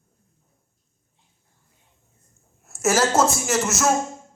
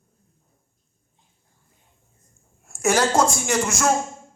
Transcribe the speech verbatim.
Et elle continue toujours.